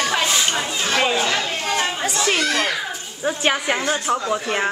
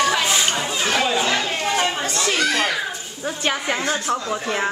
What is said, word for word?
这是这家乡的炒粿条。